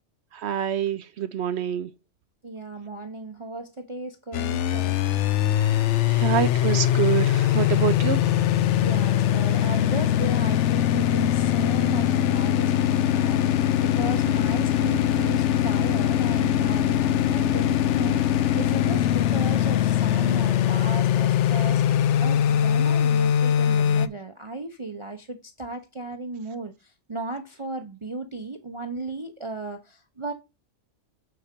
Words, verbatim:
Hi, good morning. Yeah, morning. How was the day is going so? Yeah, it was good. What about you? Yeah, it's good. And this day I've been so much night sleep, you know, because my sleep is tired and my mental pain, you know, isn't this because of some or task or stress, but when I look it in the mirror, I feel I should start caring more, not for beauty only, uh, but